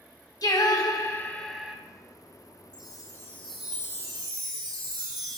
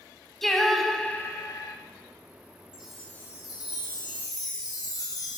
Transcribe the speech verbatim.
(no speech)